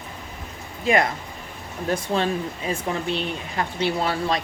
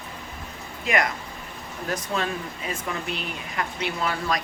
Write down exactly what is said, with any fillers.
yeah, this one is going to be have to be one like